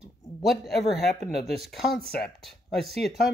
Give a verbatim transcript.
whatever happened to this concept? I see a time